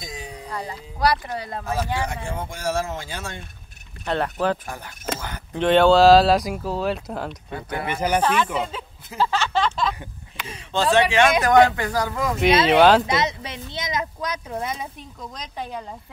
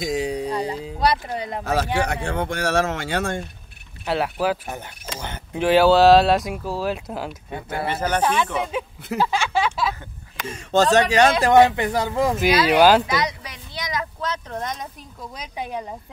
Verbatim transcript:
Eh, a las cuatro de la mañana. ¿A qué vamos a poner la alarma mañana? Eh? A las cuatro. A las cuatro. Yo ya voy a dar las cinco vueltas antes que usted. Empieza a las cinco. O no, sea que antes vas a empezar vos. Sí, yo antes. Venía a las cuatro, da las cinco vueltas y a las seis.